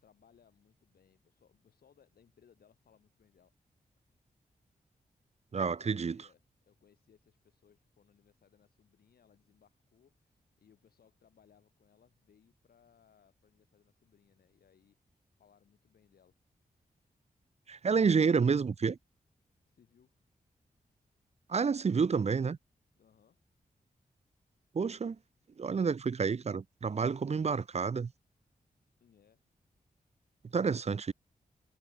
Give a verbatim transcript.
trabalha muito bem. O pessoal, o pessoal da, da empresa dela fala muito bem dela. Não, acredito. Eu conheci essas pessoas tipo, no aniversário da minha sobrinha, ela desembarcou e o pessoal que trabalhava com ela veio para o aniversário da minha sobrinha, né? E aí falaram muito bem dela. Ela é engenheira mesmo, Fê? Civil. Ah, ela é civil também, né? Aham. Poxa, olha onde é que foi cair, cara. Trabalho como embarcada. É. Interessante.